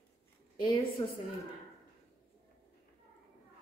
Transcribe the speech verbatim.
es sostenible.